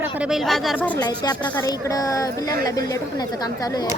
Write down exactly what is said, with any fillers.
प्रकारे बैल बाजार भरलाय त्या प्रकारे इकडं बिल्ल्यांना बिल्ले ठोकण्याचं काम चालू आहे.